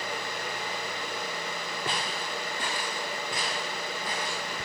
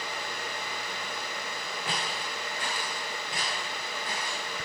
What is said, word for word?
(no speech)